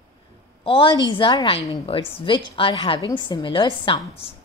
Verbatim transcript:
All these are rhyming words which are having similar sounds.